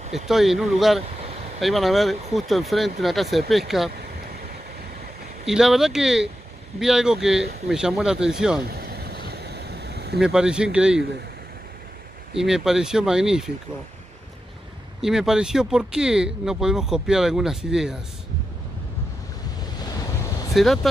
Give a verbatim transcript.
Estoy en un lugar, ahí van a ver justo enfrente una casa de pesca. Y la verdad que vi algo que me llamó la atención. Y me pareció increíble. Y me pareció magnífico. Y me pareció, ¿por qué no podemos copiar algunas ideas? ¿Será tan